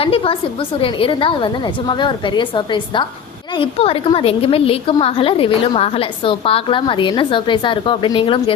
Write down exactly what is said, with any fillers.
கண்டிப்பாக சிம்பு சூரியன் இருந்தால் அது வந்து நிஜமாவே ஒரு பெரிய சர்ப்ரைஸ் தான். ஏன்னா இப்போ வரைக்கும் அது எங்கேயுமே லீக்கும் ஆகலை, ரிவீலும் ஆகலை. ஸோ பார்க்கலாம் அது என்ன சர்ப்ரைஸாக இருக்கும் அப்படின்னு நீங்களும்